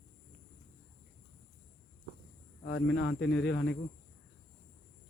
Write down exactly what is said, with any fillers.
Ar mina ante nerial hane ko